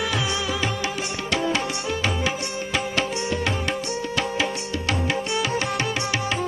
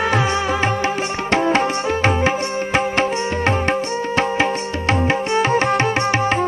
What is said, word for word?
(no speech)